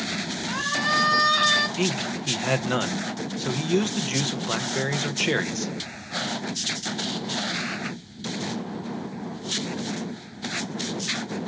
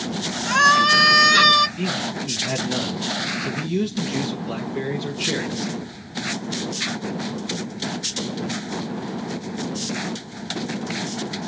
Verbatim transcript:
He, he had none, so he used the juice of blackberries or cherries.